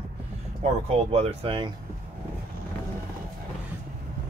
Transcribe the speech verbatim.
more of a cold weather thing.